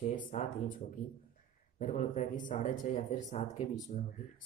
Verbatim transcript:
छः सात इंच होगी। मेरे को लगता है कि साढ़े छः या फिर सात के बीच में होगी।